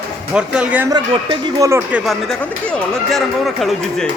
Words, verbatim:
Virtual ଗେମ୍ରେ ଗୋଟେ କି ଗୋଲ୍ ଅଟକେଇ ପାରୁନି। ଦେଖନ୍ତୁ କି ଅଲଜ୍ୟା ରକମର ଖେଳୁଛି ସେ।